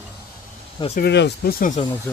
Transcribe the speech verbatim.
자, 시베리아에서 부천선 오세요.